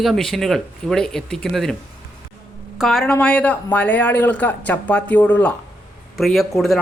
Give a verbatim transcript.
മെഷീനുകൾ ഇവിടെ എത്തിക്കുന്നതിനും കാരണമായത് മലയാളികൾക്ക് ചപ്പാത്തിയോടുള്ള പ്രിയ കൂടുതലാണ്.